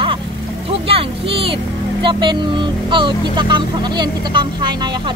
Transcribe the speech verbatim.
ทุกอย่างที่จะเป็นเอ่อกิจกรรมของนักเรียนกิจกรรมภายในอะค่ะ